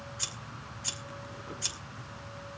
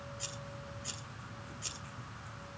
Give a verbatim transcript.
(no speech)